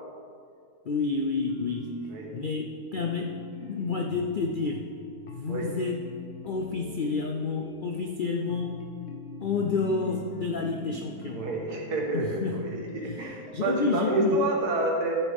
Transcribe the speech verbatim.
Oui, oui, oui. Oui. Mais permets-moi de te dire, vous oui. êtes officiellement, officiellement en dehors de la Ligue des Champions. Oui. oui. Ma tu l'as visto,